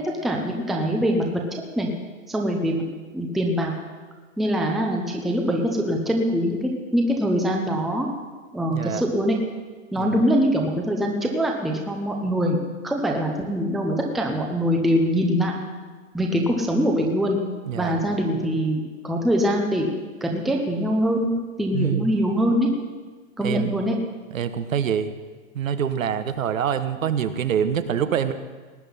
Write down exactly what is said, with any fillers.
tất cả những cái về mặt vật chất này, xong rồi về mặt tiền bạc. Nên là chị thấy lúc đấy thật sự là trân quý những cái, những cái thời gian đó uh, thật sự luôn ấy. Nó đúng là như kiểu một cái thời gian chững lại để cho mọi người, không phải là bản thân mình đâu mà tất cả mọi người đều nhìn lại về cái cuộc sống của mình luôn. Yeah. Và gia đình thì có thời gian để gắn kết với nhau hơn, tìm hiểu nhau nhiều hơn ấy. Công em, nhận luôn ấy. Em cũng thấy vậy. Nói chung là cái thời đó em có nhiều kỷ niệm, nhất là lúc đó em